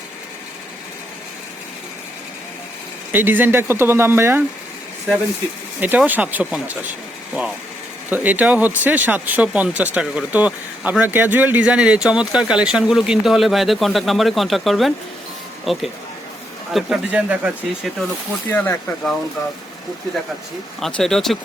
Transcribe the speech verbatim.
এই ডিজাইনটা কত দাম ভাইয়া? Seven fifty. এটাও সাতশো পঞ্চাশ। ওয়াও, তো এটাও হচ্ছে সাতশো পঞ্চাশ টাকা করে। তো আপনারা ক্যাজুয়াল ডিজাইনের এই চমৎকার কালেকশনগুলো কিনতে হলে ভাইদের কন্ট্যাক্ট নাম্বারে কন্ট্যাক্ট করবেন। ওকে, তো একটা ডিজাইন দেখাচ্ছি, সেটা হলো পটিয়ালা একটা গাউন কুর্তি দেখাচ্ছি। আচ্ছা, এটা হচ্ছে